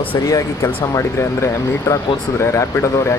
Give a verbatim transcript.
ಸರಿಯಾಗಿ ಕೆಲಸ ಮಾಡಿದರೆ ಅಂದರೆ ಮೀಟ್ರಾಗಿ ಕೊಡಿಸಿದ್ರೆ ರ್ಯಾಪಿಡೋದವ್ರು